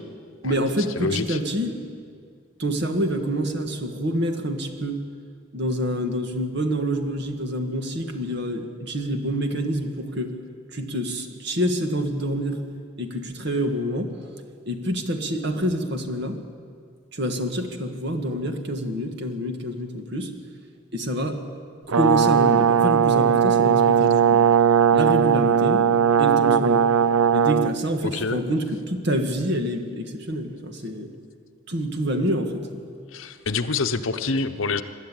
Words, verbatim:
Mais en fait, petit à petit, ton cerveau il va commencer à se remettre un petit peu dans, un, dans une bonne horloge biologique, dans un bon cycle, où il va utiliser les bons mécanismes pour que tu te tu aies cette envie de dormir et que tu te réveilles au bon moment. Et petit à petit, après ces trois semaines-là, tu vas sentir que tu vas pouvoir dormir quinze minutes, quinze minutes, quinze minutes en plus. Et ça va commencer à revenir. En fait, le plus important, c'est de respecter la régularité et le temps de sommeil. Et dès que tu as ça, en fait, okay. tu te rends compte que toute ta vie, elle est exceptionnelle. Enfin, c'est... Tout, tout va mieux, en fait. Et du coup, ça, c'est pour qui? Pour les